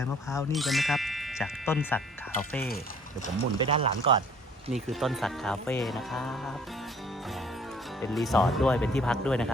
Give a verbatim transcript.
มะพร้าวนี่กันนะครับจากต้นสักคาเฟ่เดี๋ยวผมหมุนไปด้านหลังก่อนนี่คือต้นสักคาเฟ่นะครับเป็นรีสอร์ทด้วยเป็นที่พักด้วยนะครับ